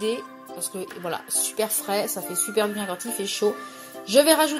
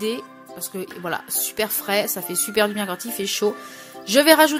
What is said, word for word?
Parce que voilà, super frais, ça fait super du bien quand il fait chaud. Je vais rajouter